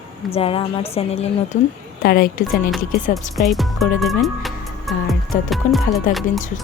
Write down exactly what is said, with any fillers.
যারা আমার চ্যানেলে নতুন তারা একটু চ্যানেলটিকে সাবস্ক্রাইব করে দেবেন। আর ততক্ষণ ভালো থাকবেন, সুস্থ